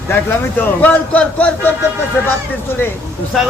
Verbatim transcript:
দেখলামই তো কর কর কর কর করতেছে বাতির তুলে